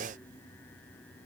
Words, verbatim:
(no speech)